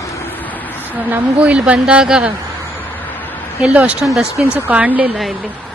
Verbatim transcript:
So ನಮಗೂ ಇಲ್ಲಿ ಬಂದಾಗ ಎಲ್ಲೂ ಅಷ್ಟೊಂದು ಡಸ್ಟ್ಬಿನ್ಸು ಕಾಣಲಿಲ್ಲ ಇಲ್ಲಿ.